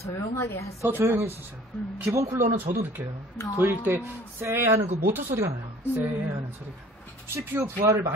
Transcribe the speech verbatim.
조용하게 할 수 더 조용해지죠. 음. 기본 쿨러는 저도 느껴요. 아. 돌릴 때 쎄 하는 그 모터 소리가 나요. 쎄 음. 하는 소리가. 씨피유 부하를 많이